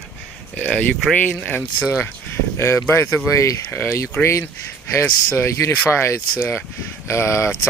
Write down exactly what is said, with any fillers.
uh, Ukraine. And uh, uh, by the way, uh, Ukraine has uh, unified uh, uh,